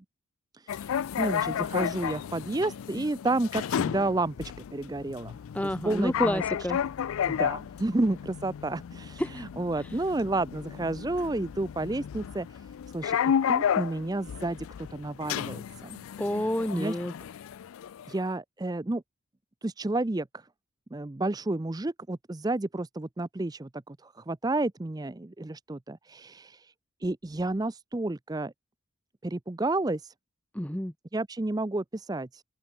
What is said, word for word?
Ну, значит, захожу я в подъезд, и там, как всегда, лампочка перегорела. Ага, ну классика. Да, красота. Вот, ну ладно, захожу, иду по лестнице. Слушай, и тут на меня сзади кто-то наваливается. О, нет. Я, э, ну, то есть человек, э, большой мужик, вот сзади просто вот на плечи вот так вот хватает меня или что-то. И я настолько перепугалась, Мгм. я вообще не могу описать.